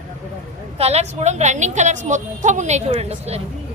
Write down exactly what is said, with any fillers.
Colours కూడా running colours మొత్తం ఉన్నాయి చూడండి ఒకసారి.